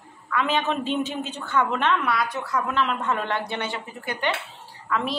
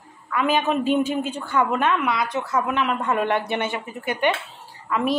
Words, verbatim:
আমি এখন ডিম টিম কিছু খাবো না, মাছও খাবো না, আমার ভালো লাগছে না এসব কিছু খেতে। আমি